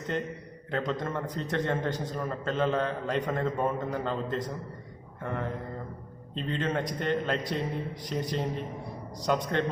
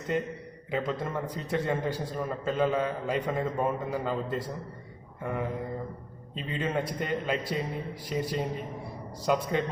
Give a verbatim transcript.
ఇస్తే రేపొద్దున మన ఫ్యూచర్ జనరేషన్స్లో ఉన్న పిల్లల లైఫ్ అనేది బాగుంటుందని నా ఉద్దేశం. ఈ వీడియో నచ్చితే లైక్ చేయండి, షేర్ చేయండి, సబ్స్క్రైబ్